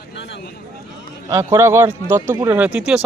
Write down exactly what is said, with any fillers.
খোরাগড় দত্তপুরের হয়ে তৃতীয়